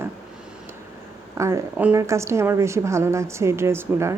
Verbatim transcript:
আর ওনার কাজটাই আমার বেশি ভালো লাগছে এই ড্রেসগুলার।